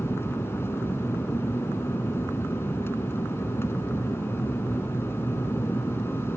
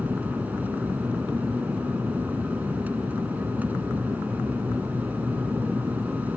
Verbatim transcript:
(no speech)